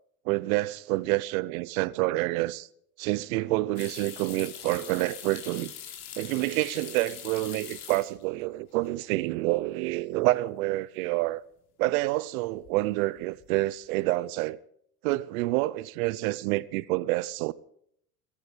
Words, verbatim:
with less congestion in central areas since people could easily commute or connect virtually. And communication tech will make it possible for people to stay involved no matter where they are. But I also wonder if there's a downside. Could remote experiences make people less social?